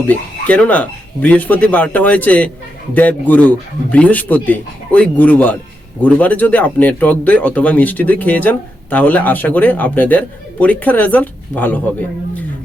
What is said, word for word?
হবে, কেননা বৃহস্পতিবারটা হয়েছে দেবগুরু বৃহস্পতি, ওই গুরুবার। গুরুবারে যদি আপনি টক দই অথবা মিষ্টি দই খেয়ে যান তাহলে আশা করি আপনাদের পরীক্ষার রেজাল্ট ভালো হবে।